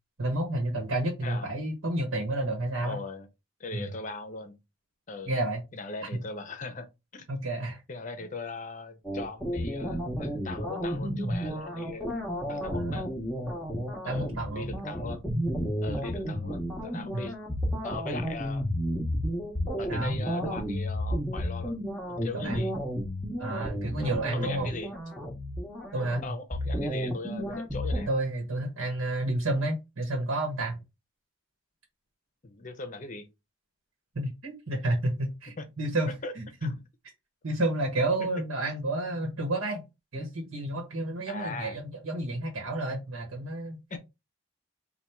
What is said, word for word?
Lên mốt hình như tầng cao nhất thì À, phải tốn nhiều tiền mới lên được hay sao á. ồ, thế Ừ. thì tôi báo luôn. Ừ, Ghê vậy. khi nào lên thì tôi bảo Ok. khi nào lên thì tôi ờ, cho ông đi uh, tàu một tàu luôn chứ không phải là đi được tàu một đó. Đã một Ừ, tầng đi luôn. được tầng luôn. Ừ, đi được tầng luôn, tầng nào cũng đi. Ờ, với lại ờ, ở trên đây Sao? ờ, đồ ăn thì ờ, ông hỏi lo luôn, ông thiếu cái gì. À, kiểu có nhiều đồ Ông ăn thích đúng ăn cái không? gì? Tôi hả? Ờ, ông, ông thích ăn cái gì để tôi ờ, giới thiệu chỗ cho nè. Tôi thì tôi thích ăn uh, dim sum ấy. Dim sum có không ta? Ừ, dim sum là cái gì? Dim sum. Dim sum là kiểu đồ ăn của Trung Quốc ấy, kiểu chi chiên Trung Quốc kia, nó giống như vậy, À, giống, giống như dạng há cảo rồi mà cũng nó